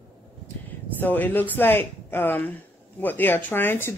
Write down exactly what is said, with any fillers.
So it looks like um, what they are trying to